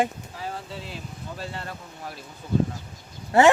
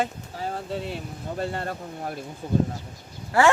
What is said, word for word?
કાંઈ વાંધો નહીં, મોબાઈલ ના રાખો, હું આગળ ઊંચો કરી નાખું.